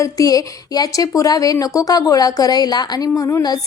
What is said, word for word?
करतीये याचे पुरावे नको का गोळा करायला आणि म्हणूनच